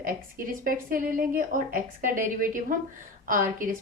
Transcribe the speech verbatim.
x की respect से ले लेंगे और एक्स का डेरिवेटिव हम आर की